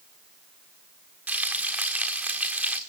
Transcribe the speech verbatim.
(no speech)